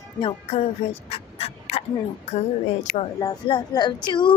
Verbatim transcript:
No courage, no courage for love, love, love too.